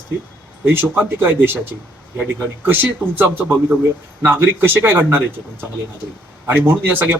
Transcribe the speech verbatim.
ही शोकांतिका आहे देशाची या ठिकाणी. कसे तुमचं आमचं भवितव्य, नागरिक कसे काय घडणार याच्यातून चांगले नागरिक, आणि म्हणून या सगळ्या